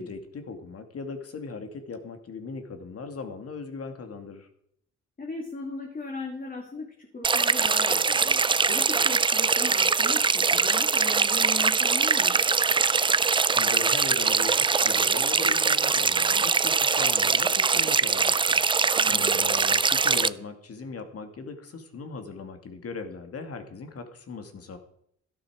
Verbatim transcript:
Bir replik okumak ya da kısa bir hareket yapmak gibi minik adımlar zamanla özgüven kazandırır. Ya benim sınıfımdaki öğrenciler aslında küçük gruplarda daha aktif. Bu tip etkinlikleri arttırmak için acaba öğrencilerin imkanı var mı? Şimdi her öğrenciye küçük bir bölüm ya da imkanlar olmalı. Küçük zamanlarına tutulmak olmalı. Fikir yazmak, çizim yapmak ya da kısa sunum hazırlamak gibi görevlerde herkesin katkı sunmasını sağlar.